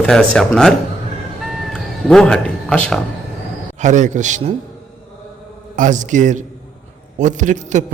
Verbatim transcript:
কোথায় আছে আপনার? গুয়াহাটি, আসাম। হরে কৃষ্ণ। আজকের অতিরিক্ত